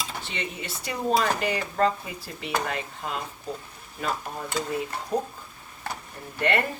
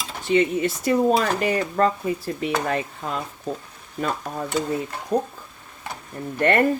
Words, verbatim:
So you, you still want the broccoli to be like half cooked, not all the way cooked. And then